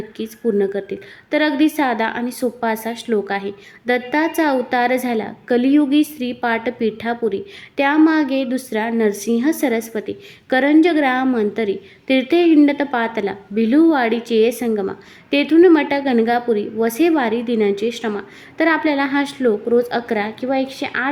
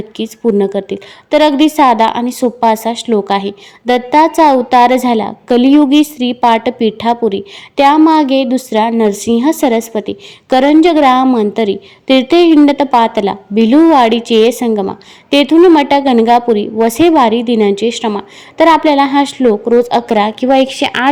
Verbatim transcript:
नक्कीच पूर्ण करतील. तर अगदी साधा आणि सोपा असा श्लोक आहे. दत्ताचा अवतार झाला कलियुगी श्री पाठपीठापुरी, त्यामागे दुसरा नरसिंह सरस्वती, करंज ग्रामांतरी तीर्थे हिंडत पातला, भिलूवाडीचे संगमा, तेथून मठ गणगापुरी, वसे बारी दिनांचे श्रमा. तर आपल्याला हा श्लोक रोज अकरा किंवा एकशे आठ